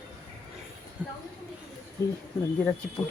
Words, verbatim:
मंदिराची